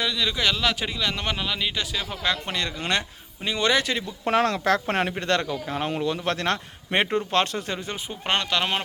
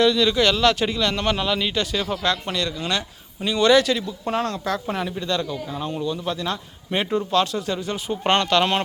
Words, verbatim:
தெரிஞ்சிருக்கு. எல்லா செடிகளும் எந்த மாதிரி நல்லா நீட்டாக சேஃபாக பேக் பண்ணியிருக்குங்கன்னு. நீங்கள் ஒரே செடி புக் பண்ணால் நாங்கள் பேக் பண்ணி அனுப்பிட்டு தான் இருக்கோம். ஓகேங்களா. உங்களுக்கு வந்து பார்த்தீங்கன்னா மேட்டூர் பார்சல் சர்வீஸில் சூப்பரான தரமான